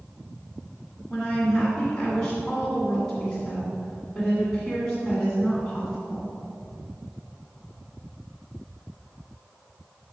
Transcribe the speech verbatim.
When I am happy, I wish all the world to be so, but it appears that is not possible.